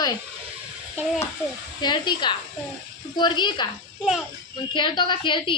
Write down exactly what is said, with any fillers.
खेळती का? तू पोरगी आहे का? मग खेळतो का खेळती?